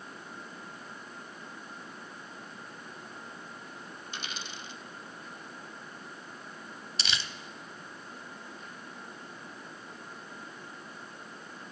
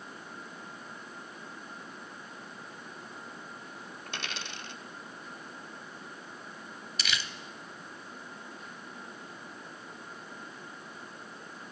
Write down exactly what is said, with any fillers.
(no speech)